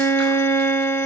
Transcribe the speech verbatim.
(no speech)